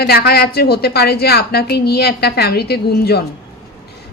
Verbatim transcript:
দেখা যাচ্ছে হতে পারে যে আপনাকে নিয়ে একটা ফ্যামিলিতে গুঞ্জন,